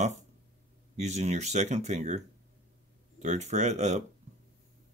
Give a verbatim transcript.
off using your second finger, third fret up,